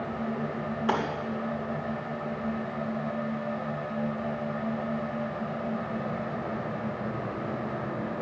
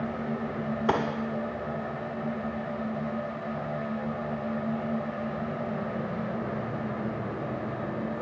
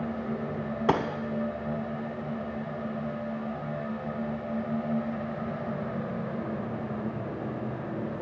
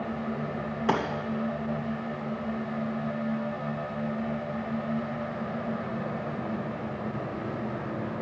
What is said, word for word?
(no speech)